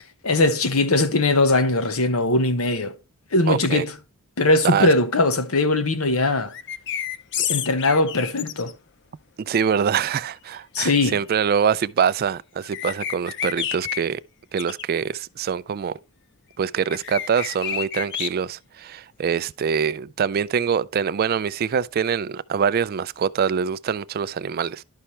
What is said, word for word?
Ese es chiquito, ese tiene dos años recién o uno y medio. Es muy Ok, chiquito, pero es súper dale. educado. O sea, te digo, el vino ya entrenado perfecto. Sí, ¿verdad? Sí, Siempre luego así pasa, así pasa con los perritos que, que los que s- son como, pues que rescatas son muy tranquilos. Este, también tengo, ten- bueno, mis hijas tienen varias mascotas, les gustan mucho los animales.